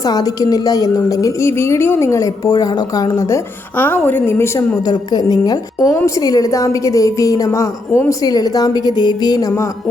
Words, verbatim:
സാധിക്കുന്നില്ല എന്നുണ്ടെങ്കിൽ ഈ വീഡിയോ നിങ്ങൾ എപ്പോഴാണോ കാണുന്നത് ആ ഒരു നിമിഷം മുതൽക്ക് നിങ്ങൾ ഓം ശ്രീ ലളിതാംബിക ദേവ്യേ നമഃ, ഓം ശ്രീ ലളിതാംബിക ദേവ്യേ നമഃ,